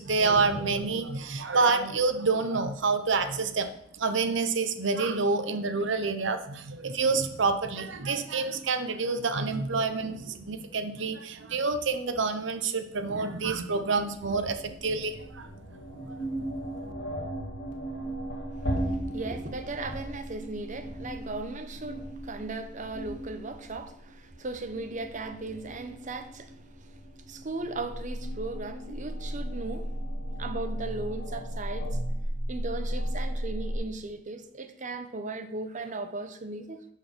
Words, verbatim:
There are many, but you don't know how to access them. Awareness is very low in the rural areas. If used properly, these schemes can reduce the unemployment significantly. Do you think the government should promote these programs more effectively? Yes, better awareness is needed. Like government should conduct uh, local workshops, social media campaigns, and such school outreach programs. Youth should know about the loan subsides, internships, and training initiatives. It can provide hope and opportunities